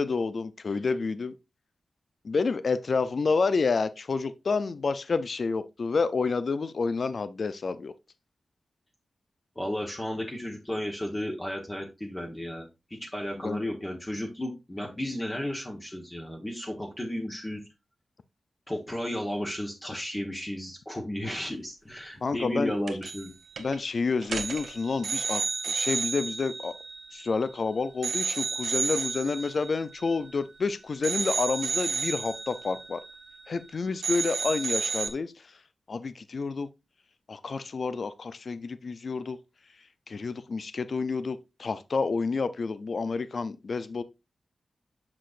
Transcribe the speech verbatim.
doğdum, köyde büyüdüm. Benim etrafımda var ya çocuktan başka bir şey yoktu ve oynadığımız oyunların haddi hesabı yoktu. Vallahi şu andaki çocukların yaşadığı hayat hayat değil bence ya. Hiç alakaları yok yani çocukluk ya biz neler yaşamışız ya. Biz sokakta büyümüşüz. Toprağı yalamışız, taş yemişiz, kum yemişiz. Kanka Demir ben yalamışız. ben şeyi özlüyorum biliyor musun lan biz ar- şey bizde bizde a- sülale kalabalık olduğu için kuzenler muzenler mesela benim çoğu dört beş kuzenimle aramızda bir hafta fark var. Hepimiz böyle aynı yaşlardayız. Abi gidiyorduk. Akarsu vardı. Akarsuya girip yüzüyorduk. Geliyorduk misket oynuyorduk. Tahta oyunu yapıyorduk. Bu Amerikan beyzbol